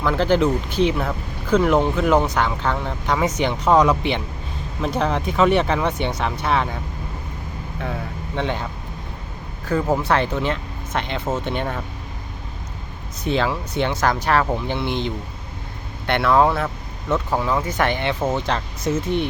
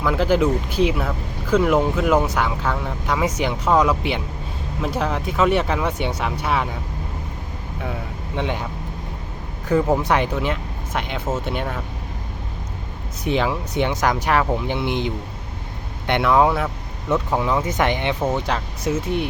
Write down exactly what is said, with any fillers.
มันก็จะดูดคีบนะครับขึ้นลงขึ้นลงสามครั้งนะครับทำให้เสียงท่อเราเปลี่ยนมันจะที่เขาเรียกกันว่าเสียงสามชานะครับอ่านั่นแหละครับคือผมใส่ตัวเนี้ยใส่ แอร์โฟร์ ตัวเนี้ยนะครับเสียงเสียงสามชาผมยังมีอยู่แต่น้องนะครับรถของน้องที่ใส่ แอร์โฟร์ จากซื้อที่